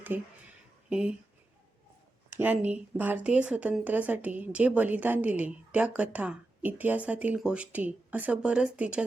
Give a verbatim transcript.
हे यांनी भारतीय स्वातंत्र्यासाठी जे बलिदान दिले त्या कथा, इतिहासातील गोष्टी असं बरंच तिच्या